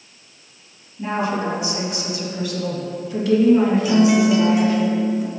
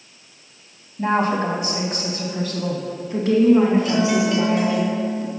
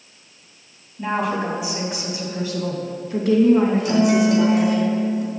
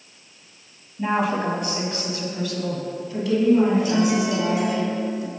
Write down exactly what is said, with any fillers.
Now, for God's sake, said Sir Percivale, forgive me mine offences that I have hidden.